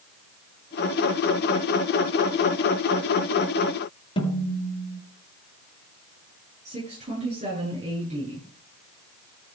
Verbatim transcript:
six twenty-seven A D